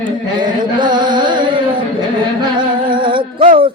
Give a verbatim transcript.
है